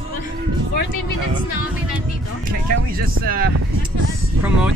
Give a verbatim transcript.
forty minutes na kami nandito. Can, can we just uh, promote